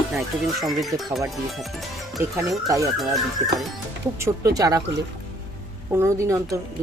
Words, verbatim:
Nitrogen সমৃদ্ধ খাবার দিয়ে থাকি, এখানেও তাই আপনারা দিতে পারেন। খুব ছোট্ট চারা হলে পনেরো দিন অন্তর